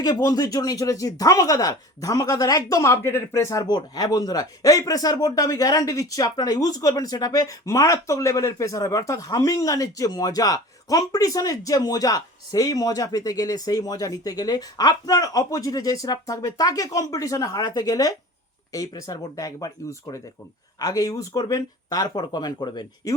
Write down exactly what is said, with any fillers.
থেকে বন্ধুদের জন্য নিয়ে চলেছি ধামাকাদার ধামাকাদার একদম আপডেটেড প্রেসার বোর্ড। হ্যাঁ বন্ধুরা, এই প্রেসার বোর্ডটা আমি গ্যারান্টি দিচ্ছি আপনারা ইউজ করবেন সেটাপে মারাত্মক লেভেলের প্রেসার হবে, অর্থাৎ হামিং গানের যে মজা, কম্পিটিশনের যে মজা, সেই মজা পেতে গেলে, সেই মজা নিতে গেলে, আপনার অপোজিটে যে সেটআপ থাকবে তাকে কম্পিটিশনে হারাতে গেলে এই প্রেসার বোর্ডটা একবার ইউজ করে দেখুন। আগে ইউজ করবেন, তারপর কমেন্ট করবেন।